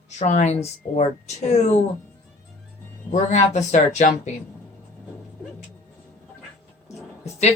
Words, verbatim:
shrines, or two, we're going to have to start jumping.